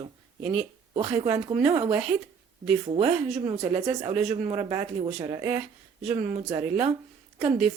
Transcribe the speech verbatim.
يعني واخا يكون عندكم نوع واحد ضيفوه جبن مثلثات اولا جبن مربعات اللي هو شرائح، جبن موتزاريلا كنضيفو